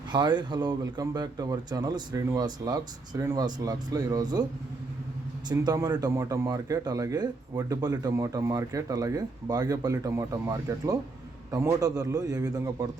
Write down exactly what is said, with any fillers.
Hi hello welcome back to our channel Srinivas vlogs. Srinivas వ్లాగ్స్లో ఈరోజు Chintamani tomato market, అలాగే Vaddipalli tomato market, అలాగే Bagepalli tomato మార్కెట్లో tomato ధరలు ఏ విధంగా పడుతుంది